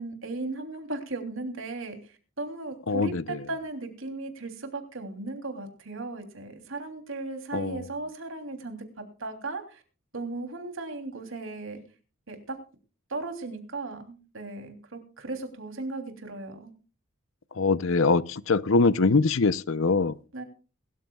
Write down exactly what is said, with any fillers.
음 애인 한 명밖에 없는데 너무 어 네네. 고립됐다는 느낌이 들 수밖에 없는 것 같아요. 이제 사람들 사이에서 어. 사랑을 잔뜩 받다가 너무 혼자인 곳에 예 딱 떨어지니까 네 그렇 그래서 더 생각이 들어요. 어 네. 어 진짜 그러면 좀 힘드시겠어요. 네.